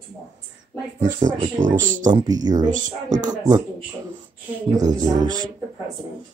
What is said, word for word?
He's got like little stumpy ears. Look, look, look at those ears.